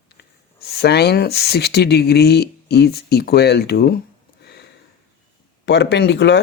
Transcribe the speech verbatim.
Sine sixty degree is equal to perpendicular